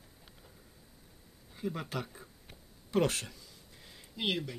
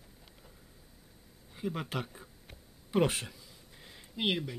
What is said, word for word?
Chyba tak. Proszę. I niech będzie.